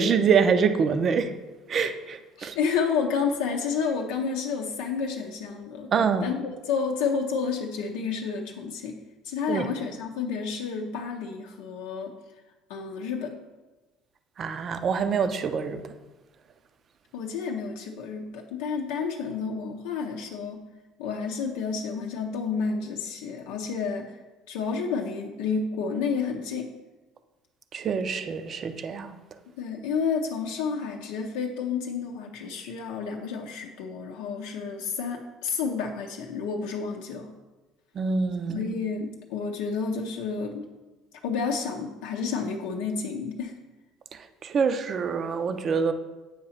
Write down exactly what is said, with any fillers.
世界还是国内？因为我刚才其实我刚才是有三个选项的，嗯，但我做最后做的是决定是重庆，其他两个选项分别是巴黎和嗯日本。啊，我还没有去过日本。我其实也没有去过日本，但是单纯的文化来说，我还是比较喜欢像动漫这些，而且主要日本离离国内也很近。确实是这样的。对，因为从上海直接飞东京的话，只需要两个小时多，然后是三四五百块钱，如果不是旺季了。所嗯，以我觉得就是我比较想还是想离国内近一点。确实，我觉得